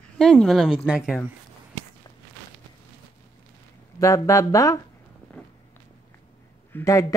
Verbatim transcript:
Ennyi valamit nekem. Ba ba ba. Da da.